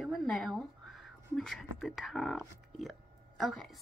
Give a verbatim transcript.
And now, let me check the top. Yep. Okay,